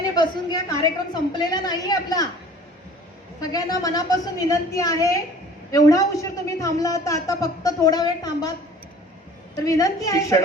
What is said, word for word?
बसून घ्या, कार्यक्रम संपलेला नाहीये आपला. सगळ्यांना मनापासून विनंती आहे, एवढा उशीर तुम्ही थांबला तर आता फक्त थोडा वेळ थांबा. तर विनंती आहे